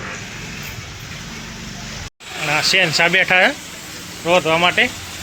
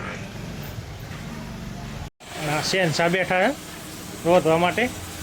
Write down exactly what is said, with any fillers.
ના શેન સા બેઠા હે રોધવા માટે.